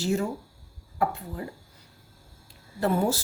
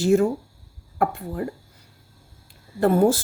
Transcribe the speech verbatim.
zero upward. The most